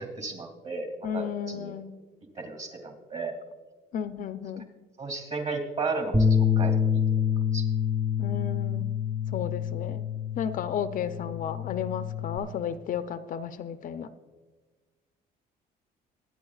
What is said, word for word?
減ってしまって、うーまたこっちにん。行ったりはしてたので、うんうんうん。確かに。そういう視線がいっぱいあるのはもしかして北海道のいいところかもしれない。うーん、そうですね。なんか、オーケーさんはありますか？その行ってよかった場所みたいな。